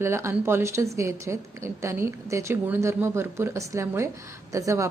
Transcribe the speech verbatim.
आपल्याला अनपॉलिश्डच घ्यायचे आहेत. त्यांनी त्याचे गुणधर्म भरपूर असल्यामुळे त्याचा वापर